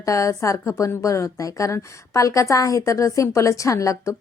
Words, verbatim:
सारखं पण बनवत नाही, कारण पालकाचा आहे तर सिंपलच छान लागतो.